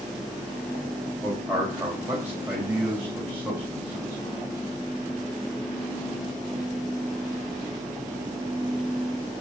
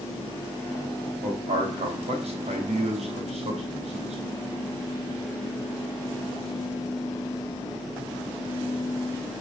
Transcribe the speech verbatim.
of our complex ideas of substances.